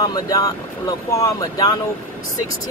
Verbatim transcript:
Madonna, Laquan McDonald, sixteen.